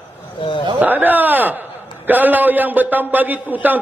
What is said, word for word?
Tak ada. Kalau yang bertambah bagi utang